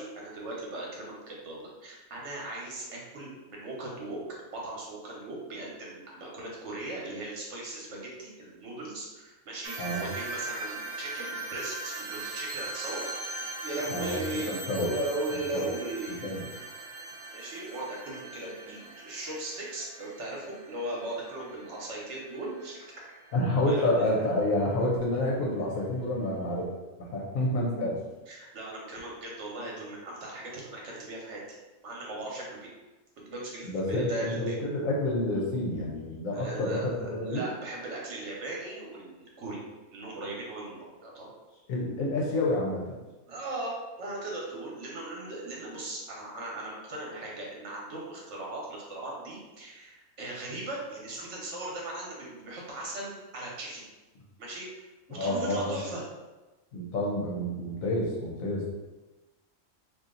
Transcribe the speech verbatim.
أنا دلوقتي باكلمك بجد والله. أنا عايز آكل من ووك أند ووك، مطعم اسمه ووك أند ووك بيقدم مأكولات كورية اللي هي السبايسي سباجيتي النودلز. ماشي. اه وأجيب مثلا تشيكن بريست وذ تشيكن أند صور. يا اه لهوي كده يا انت لهوي يا لهوي. جامد. ماشي. واقعد اكلهم كده بالشوب ستيكس لو تعرفوا اللي هو بقعد اكلهم بالعصايتين دول. انا حاولت أ- يعني حاولت ان انا اكل العصايتين دول ما ما ما ما نفعش. لا انا بكلمك بجد والله، دول من امتع الحاجات اللي انا اكلت بيها في حياتي، مع اني ما بعرفش اكل بيها. كنت بمسك بس هي مش مش ال... مشكله الاكل الصيني، يعني ده اكتر اكله آه... بتحبها لا، ليه؟ بحب الاكل الياباني والكوري لانهم قريبين قوي من بعض يعتبر. ال- الاسيوي عامه. اه ما تقدر تقول، لانه لان لان بص، انا انا انا مقتنع بحاجه ان عندهم اختراعات، الاختراعات دي آه، غريبه. يعني سويت اند ساور ده معناه انه بي- بيحط عسل على تشيكن. ماشي. اه وطعمه بيطلع اه اه تحفه. طعم ممتاز ممتاز.